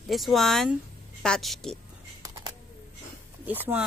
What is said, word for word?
This one, patch kit. This one.